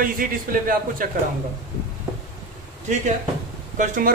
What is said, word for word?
Easy display पे आपको check कराऊंगा। ठीक है, कस्टमर